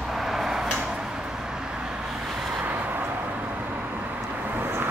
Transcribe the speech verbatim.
(no speech)